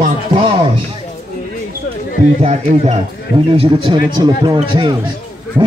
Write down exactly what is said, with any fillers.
Bosh. B-Dot, A-Dot. We need you to turn into LeBron James.